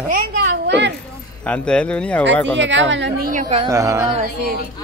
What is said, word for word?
Venga a jugar. Antes de él venía a jugar. Así llegaban los niños cuando nos iban a decir.